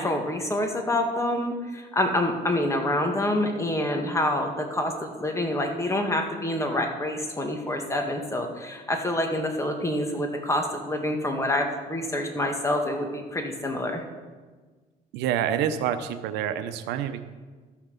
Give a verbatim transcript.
natural resource about them. Um, um, I mean, around them, and how the cost of living, like they don't have to be in the rat race twenty-four seven. So I feel like in the Philippines, with the cost of living, from what I've researched myself, it would be pretty similar. Yeah, it is a lot cheaper there, and it's funny